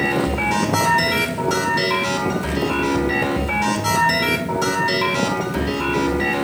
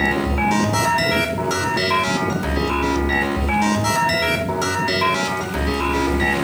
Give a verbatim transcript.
(no speech)